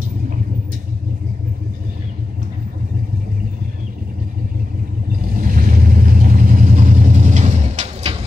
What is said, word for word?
(no speech)